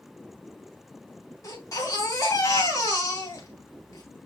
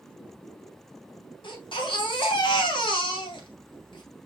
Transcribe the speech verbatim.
(no speech)